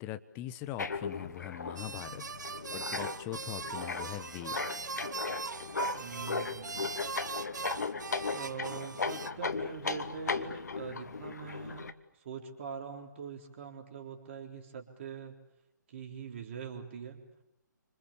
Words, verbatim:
तेरा तीसरा ऑप्शन है वो है महाभारत और तेरा चौथा ऑप्शन है वो है वेद। जितना मैं सोच पा रहा हूँ तो इसका मतलब होता है कि सत्य की ही विजय होती है